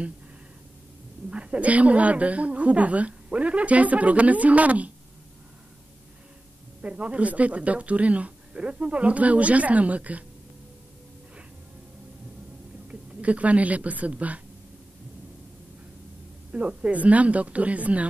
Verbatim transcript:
Тя е млада, хубава. Тя е съпруга на сина ми. Простете, докторе, но... но това е ужасна мъка. Каква нелепа съдба. Знам, докторе, знам.